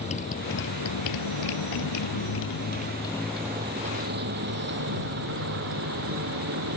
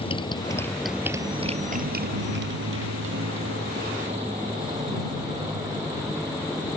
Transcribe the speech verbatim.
(no speech)